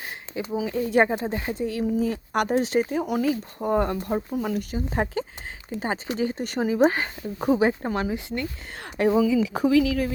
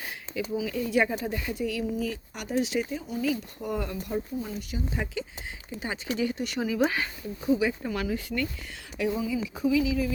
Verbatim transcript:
এবং এই জায়গাটা দেখা যায় এমনি আদার্স ডেতে অনেক ভরপুর মানুষজন থাকে, কিন্তু আজকে যেহেতু শনিবার খুব একটা মানুষ নেই এবং খুবই নিরবিলি।